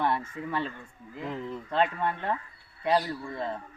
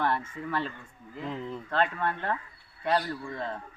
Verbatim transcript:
సిరిమల్లి పూస్తుంది తోటమాన్లో చేపలు